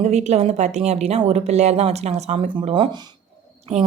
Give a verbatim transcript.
எங்கள் வீட்டில் வந்து பார்த்திங்க அப்படின்னா ஒரு பிள்ளையார் தான் வச்சு நாங்கள் சாமி கும்பிடுவோம்.